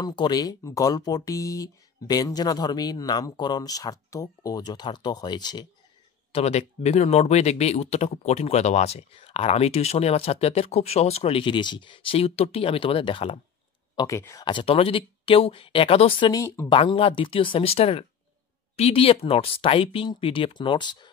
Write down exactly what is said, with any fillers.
করে গল্পটি ব্যঞ্জনাধর্মীর নামকরণ সার্থক ও যথার্থ হয়েছে? তোমরা দেখ বিভিন্ন নোট বইয়ে দেখবে এই উত্তরটা খুব কঠিন করে দেওয়া আছে, আর আমি টিউশনে আমার ছাত্রছাত্রীদের খুব সহজ করে লিখে দিয়েছি, সেই উত্তরটি আমি তোমাদের দেখালাম। ওকে, আচ্ছা, তোমরা যদি কেউ একাদশ শ্রেণী বাংলা দ্বিতীয় সেমিস্টারের PDF notes, typing PDF notes